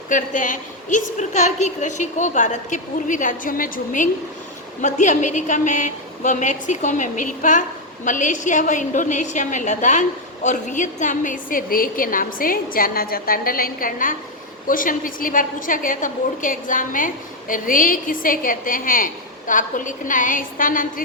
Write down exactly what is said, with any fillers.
करते हैं। इस प्रकार की कृषि को भारत के पूर्वी राज्यों में झूमिंग, मध्य अमेरिका में व मैक्सिको में मिल्पा, मलेशिया व इंडोनेशिया में लदान और वियतनाम में इसे रे के नाम से जाना जाता है। अंडरलाइन करना, क्वेश्चन पिछली बार पूछा गया था बोर्ड के एग्जाम में, रे किसे कहते हैं, तो आपको लिखना है स्थानांतरित